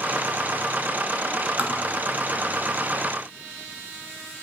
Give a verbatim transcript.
(no speech)